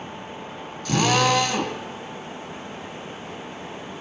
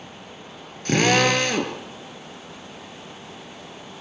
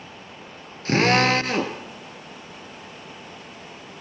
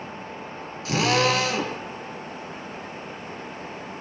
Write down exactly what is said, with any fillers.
(no speech)